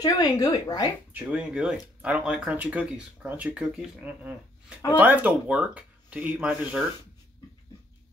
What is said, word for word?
Chewy and gooey, right? Chewy and gooey. I don't like crunchy cookies. Crunchy cookies, mm-mm. I if like I have to work to eat my dessert,